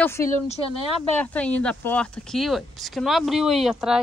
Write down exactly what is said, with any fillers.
Meu filho não tinha nem aberto ainda a porta aqui, ué. Por isso que não abriu aí atrás.